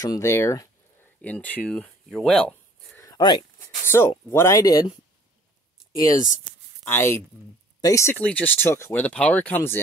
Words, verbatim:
from there into your well. All right, so what I did is I basically just took where the power comes in.